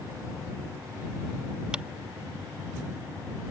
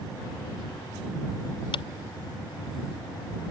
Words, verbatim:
(no speech)